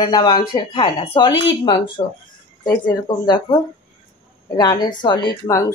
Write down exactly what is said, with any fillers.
না মাংসের খায় না, সলিড মাংস। তাই যেরকম দেখো রানের সলিড মাংস